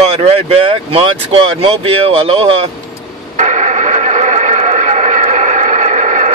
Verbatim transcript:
Right back, Mod Squad Mobile, aloha.